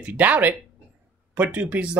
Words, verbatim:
If you doubt it, put two pieces